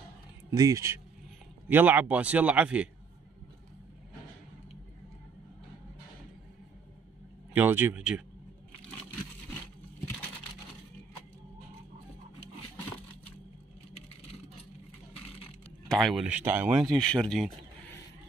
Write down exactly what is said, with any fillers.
ذيك. يلا عباس يلا عافية. يلا جيبها جيب. تعال ولش تعال، وين تي الشردين؟